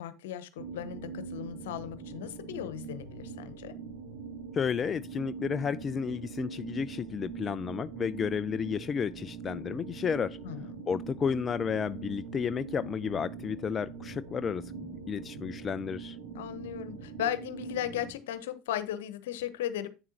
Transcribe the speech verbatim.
Farklı yaş gruplarının da katılımını sağlamak için nasıl bir yol izlenebilir sence? Şöyle, etkinlikleri herkesin ilgisini çekecek şekilde planlamak ve görevleri yaşa göre çeşitlendirmek işe yarar. Hımm. Ortak oyunlar veya birlikte yemek yapma gibi aktiviteler kuşaklar arası iletişimi güçlendirir. Anlıyorum. Verdiğin bilgiler gerçekten çok faydalıydı. Teşekkür ederim.